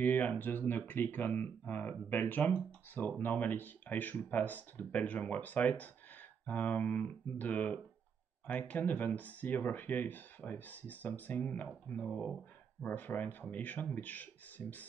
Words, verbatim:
Here I'm just going to click on uh, Belgium. So normally I should pass to the Belgium website. Um, the I can even see over here if I see something. No, no referral information, which seems